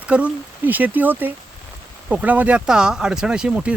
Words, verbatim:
करून ती शेती होते. कोकणामध्ये आता अडचण अशी मोठी